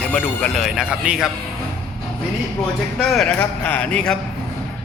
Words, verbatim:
เดี๋ยวมาดูกันเลยนะครับนี่ครับมินิโปรเจคเตอร์นะครับอ่านี่ครับ